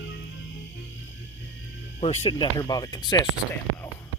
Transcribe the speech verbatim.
We're sitting down here by the concession stand, though.